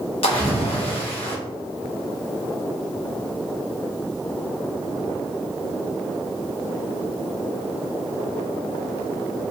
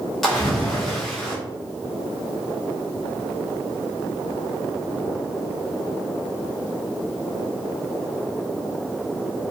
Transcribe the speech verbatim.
(no speech)